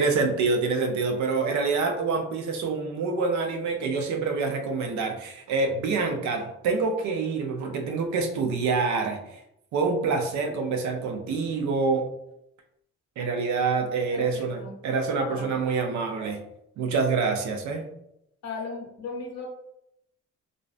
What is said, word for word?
Tiene sentido, tiene sentido, pero en realidad One Piece es un muy buen anime que yo siempre voy a recomendar. Eh, Bianca, tengo que irme porque tengo que estudiar. Fue un placer conversar contigo. En realidad eh, Lo eres una, mismo. eres una persona muy amable. Muchas gracias, ¿eh? Ah, lo, lo mismo